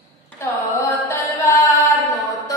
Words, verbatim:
તો તલવારનો